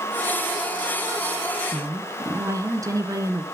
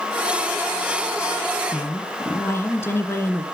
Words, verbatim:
Jennifer